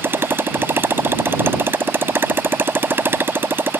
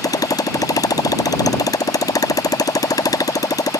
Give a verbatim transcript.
(no speech)